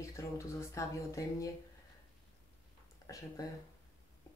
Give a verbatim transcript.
którą tu zostawię ode mnie, żeby